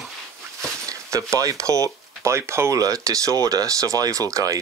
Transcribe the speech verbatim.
The Bipo- Bipolar Disorder Survival Guide.